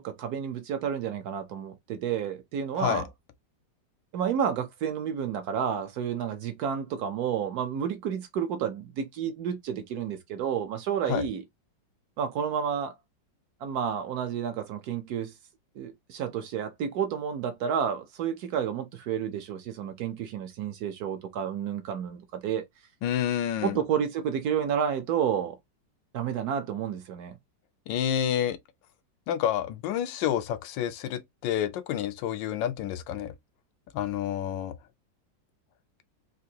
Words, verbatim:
か壁にぶち当たるんじゃないかなと思ってて、っていうのは、はい。まあ、今は学生の身分だから、そういうなんか時間とかも、まあ、無理くり作ることはできるっちゃできるんですけど、まあ、将はい。来、まあ、このまま、あ、まあ、同じなんかその研究す者としてやっていこうと思うんだったら、そういう機会がもっと増えるでしょうし、その研究費の申請書とかうんぬんかんぬんとかで、うーん。もっと効率よくできるようにならないとダメだなと思うんですよね。ええ、なんか文章を作成するって、特にそういう、なんていうんですかね、あの